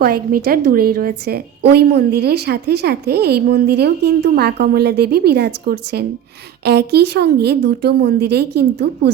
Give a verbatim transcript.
কয়েক মিটার দূরেই রয়েছে। ওই মন্দিরের সাথে সাথে এই মন্দিরেও কিন্তু মা কমলা দেবী বিরাজ করছেন। একই সঙ্গে দুটো মন্দিরেই কিন্তু